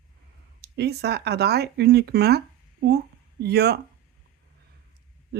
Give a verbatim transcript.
Et ça adhère uniquement où il y a